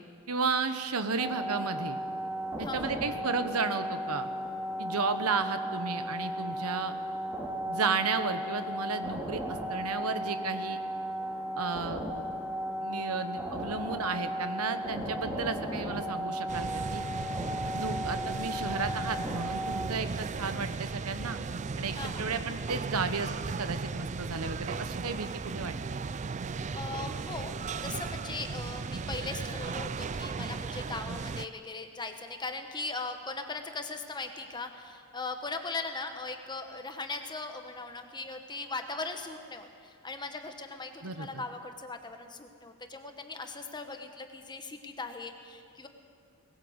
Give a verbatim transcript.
किंवा शहरी भागामध्ये त्याच्यामध्ये काही फरक जाणवतो का? की जॉबला आहात तुम्ही आणि तुमच्या जाण्यावर किंवा तुम्हाला नोकरी असण्यावर जे काही अ, नि नि अवलंबून आहेत त्यांना त्यांच्याबद्दल असं काही मला सांगू शकाल का? की नो आता तुम्ही शहरात आहात म्हणून तुमचं एकतर छान वाटतंय सगळ्यांना आणि एखाद्या वेळी आपण तेच गावी असतो तर कदाचित मस्त झालं वगैरे अशी काही भीती कुठे वाटते? अ, हो. जसं म्हणजे अ, मी पहिलेच ठरवलं होतं, की मला म्हणजे गावामध्ये वगैरे जायचं नाही. कारण की अ, कोणाकोणाचं कसं असतं माहिती आहे का? अ, कोणाकोणाला ना अ, एक अ, राहण्याचं अ, म्हणावं ना, की अ, ते वातावरण सूट नाही होत आणि माझ्या घरच्यांना माहीत होतं, की मला बरोबर. गावाकडचं वातावरण सूट नाही होत. त्याच्यामुळे त्यांनी असं स्थळ बघितलं, की जे सिटीत आहे किंवा